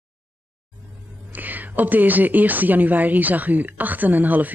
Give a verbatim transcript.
Op deze eerste januari zag u acht en een half